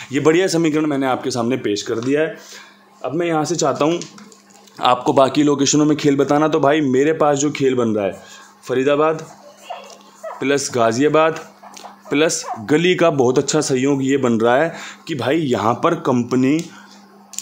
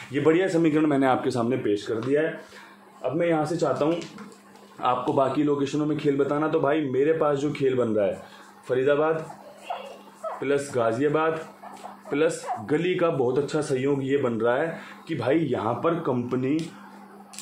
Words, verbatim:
ये बढ़िया समीकरण मैंने आपके सामने पेश कर दिया है। अब मैं यहाँ से चाहता हूँ आपको बाकी लोकेशनों में खेल बताना। तो भाई मेरे पास जो खेल बन रहा है फरीदाबाद प्लस गाज़ियाबाद प्लस गली का बहुत अच्छा सहयोग ये बन रहा है कि भाई यहाँ पर कंपनी